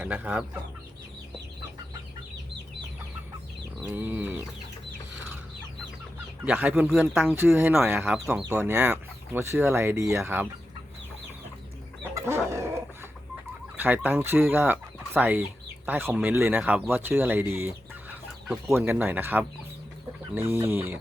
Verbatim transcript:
นะครับนี่อยากให้เพื่อนๆตั้งชื่อให้หน่อยอะครับสองตัวเนี้ยว่าชื่ออะไรดีอะครับใครตั้งชื่อก็ใส่ใต้คอมเมนต์เลยนะครับว่าชื่ออะไรดีรบกวนกันหน่อยนะครับนี่